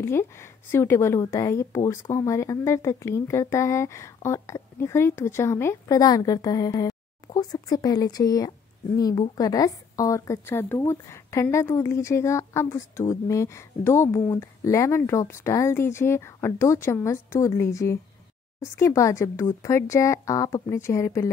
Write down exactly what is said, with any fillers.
लिए सूटेबल होता है। ये पोर्स को हमारे अंदर तक क्लीन करता है और निखरी त्वचा हमें प्रदान करता है। आपको सबसे पहले चाहिए नींबू का रस और कच्चा दूध। ठंडा दूध लीजिएगा। अब उस दूध में दो बूंद लेमन ड्रॉप्स डाल दीजिए और दो चम्मच दूध लीजिए। उसके बाद जब दूध फट जाए आप अपने चेहरे पे